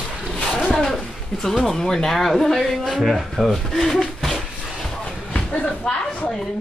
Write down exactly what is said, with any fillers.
Uh, it's a little more narrow than I remember. Yeah. Oh. There's a flashlight in